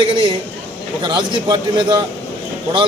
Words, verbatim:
కానీ ఒక రాజకీయ పార్టీ మీద